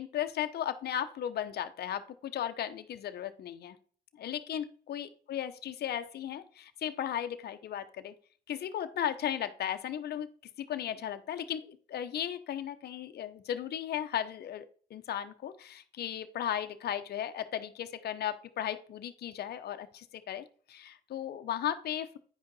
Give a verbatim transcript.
Interest है तो अपने आप फ्लो बन जाता है, आपको कुछ और करने की ज़रूरत नहीं है। लेकिन कोई कोई ऐसी चीज़ें ऐसी हैं, जैसे पढ़ाई-लिखाई की बात करें, किसी को उतना अच्छा नहीं लगता है, ऐसा नहीं बोलूँगी किसी को नहीं अच्छा लगता है, लेकिन अ, ये कहीं न कहीं अ, ज़रूरी है हर अ, इंसान को कि पढ़ाई-लिखाई जो है अ, तरीके से करना, अपनी पढ़ाई पूरी की जाए और अच्छे से करें। तो वहाँ पे फ